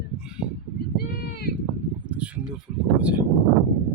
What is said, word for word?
সুন্দর ফুল ফুটেছে।